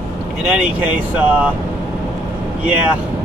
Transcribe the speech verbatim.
in any case, uh, yeah,